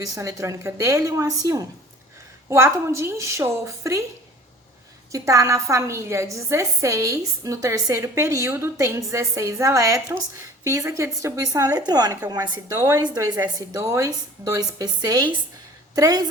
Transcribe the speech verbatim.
composição eletrônica dele, um S um. O átomo de enxofre, que está na família dezesseis, no terceiro período, tem dezesseis elétrons. Fiz aqui a distribuição eletrônica, um S dois, dois S dois, dois P seis, três